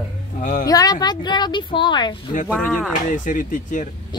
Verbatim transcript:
Uh, you are a bad girl before. Wow. Eraser teacher.